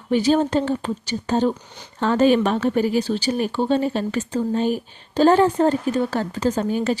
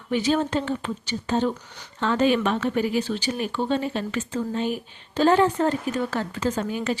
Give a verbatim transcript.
విజయవంతంగా పూర్తి చేస్తారు. ఆదాయం బాగా పెరిగే సూచనలు ఎక్కువగానే కనిపిస్తూ ఉన్నాయి. తులారాశి వారికి ఇది ఒక అద్భుత సమయంగా